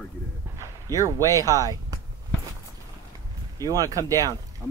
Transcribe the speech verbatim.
You're way high. You want to come down.